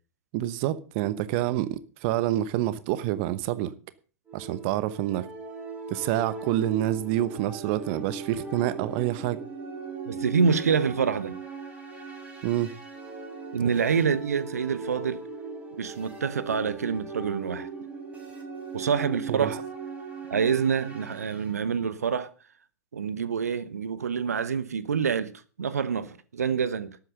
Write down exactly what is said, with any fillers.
بالظبط، يعني انت كده فعلا مكان مفتوح يبقى انسب لك، عشان تعرف انك تساع كل الناس دي، وفي نفس الوقت ما يبقاش فيه اختناق او اي حاجة. بس في مشكله في الفرح ده، مم. ان العيله دي يا سيدي الفاضل مش متفقه على كلمه رجل واحد. وصاحب الفرح بس. عايزنا نح- نعمل له الفرح ونجيبه ايه، نجيبه كل المعازيم فيه، كل عيلته، نفر نفر، زنجه زنجه.